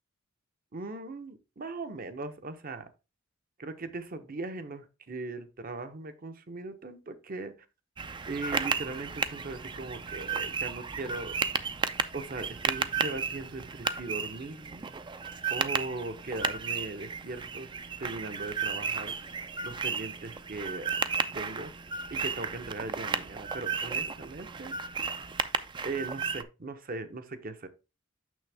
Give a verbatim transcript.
Mm, más o menos, o sea, creo que es de esos días en los que el trabajo me ha consumido tanto que eh, literalmente siento así como que ya no quiero, o sea, estoy debatiendo entre si dormir o quedarme despierto terminando de trabajar los pendientes que tengo y que tengo que entregar el día de mañana. Pero honestamente, eh, no sé, no sé, no sé qué hacer.